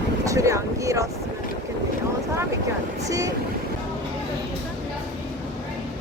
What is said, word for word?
줄이 안 길었으면 좋겠네요. 사람이 이렇게 많지?